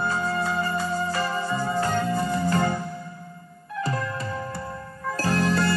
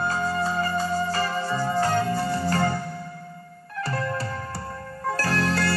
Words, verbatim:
(no speech)